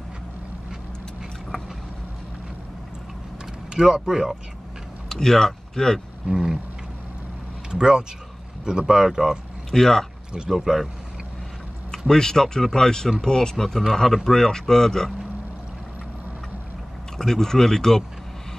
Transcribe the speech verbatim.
Do you like brioche? Yeah, do. Mm. The brioche with the burger. Yeah. It was lovely. We stopped in a place in Portsmouth and I had a brioche burger. And it was really good.